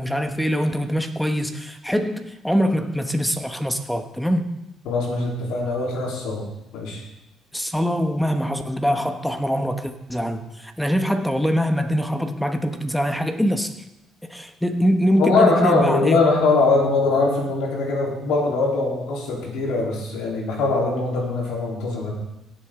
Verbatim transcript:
مش عارف ايه، لو انت كنت ماشي كويس حت عمرك ما ما تسيب الص- الخمس صفات. تمام. خلاص ماشي، اتفقنا. أول حاجة الصلاة، ماشي. الصلاه، ومهما حصل ده بقى خط احمر عمرك ما تنزل عنه. انا شايف حتى والله مهما الدنيا خربطت معاك انت ممكن تنزل عن اي حاجه الا الصلاه. ن- ممكن بقى والله نتنقل بحاول، بقى عن والله ايه. بحاول على قد ما أقدر. عارف إن أنا كده كده في بعض الأوقات ببقى مقصر كتير، بس يعني بحاول على قد ما أقدر إن أنا فعلا منتظم.